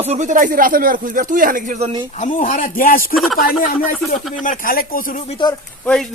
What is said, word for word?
কচুর ভিতরে আইছি রাসেল আর খুঁজবে তুই এখানে কিসের জন্য? আমি হারা দেশ খুঁজে পাইনি, আমি আইছি রকিবের মার খালে কচুর ভিতর ওই